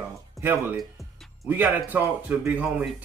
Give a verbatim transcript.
heavily. We got to talk to big homie